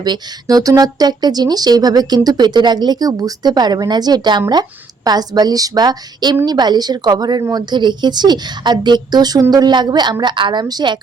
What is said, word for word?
নতুনত্ব একটা জিনিস এইভাবে কিন্তু পেতে রাখলে কেউ বুঝতে পারবে না যে এটা আমরা পাশ বালিশ বা এমনি বালিশের কভারের মধ্যে রেখেছি, আর দেখতেও সুন্দর লাগবে। আমরা আরামসে এক